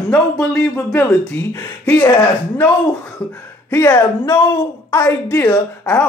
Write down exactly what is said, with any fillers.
no believability. He has no, he has no idea how